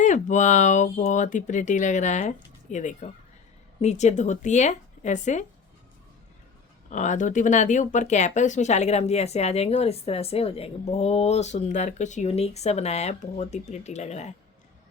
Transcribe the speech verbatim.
अरे वाह, बहुत ही प्रिटी लग रहा है। ये देखो, नीचे धोती है ऐसे, और धोती बना दी है, ऊपर कैप है, इसमें शालिग्राम जी ऐसे आ जाएंगे और इस तरह से हो जाएंगे। बहुत सुंदर, कुछ यूनिक सा बनाया है, बहुत ही प्रिटी लग रहा है।